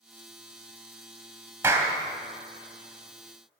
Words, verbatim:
(no speech)